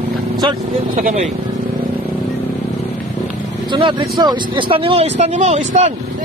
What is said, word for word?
Search sa kamay. Ito na, dito. Stand mo, stand mo, stand.